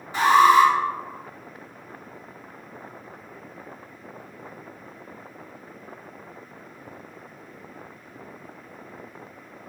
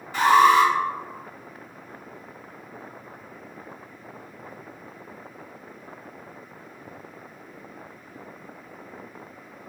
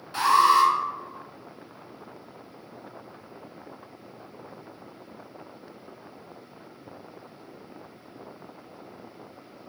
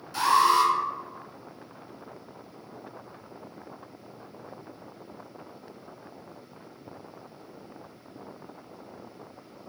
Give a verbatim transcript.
(no speech)